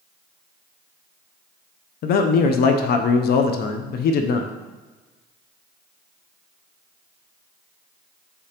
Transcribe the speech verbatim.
The mountaineers liked hot rooms all the time, but he did not.